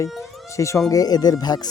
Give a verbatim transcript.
সেই সঙ্গে এদের ভ্যাকসিন